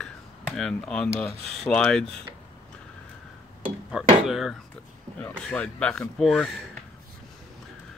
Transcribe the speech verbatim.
back and on the slides parts there, you know, slide back and forth.